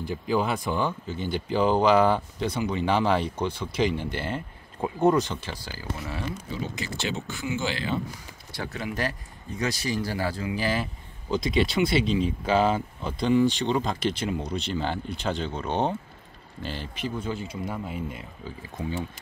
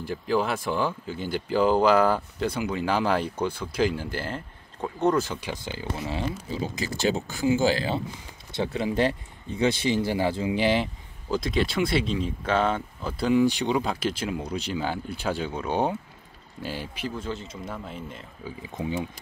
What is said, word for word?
이제 뼈 화석, 여기 이제 뼈와 뼈 성분이 남아 있고 섞여 있는데 골고루 섞였어요. 요거는 이렇게 제법 큰 거예요. 자, 그런데 이것이 이제 나중에 어떻게 청색이니까 어떤 식으로 바뀔지는 모르지만 일차적으로 네, 피부 조직이 좀 남아 있네요. 여기 공룡